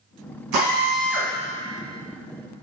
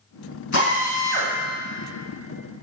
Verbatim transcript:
(no speech)